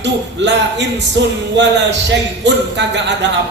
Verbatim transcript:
Tuh la insun wala syai'un, kagak ada apa